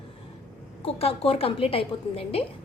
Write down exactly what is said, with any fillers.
కూర కంప్లీట్ అయిపోతుందండి.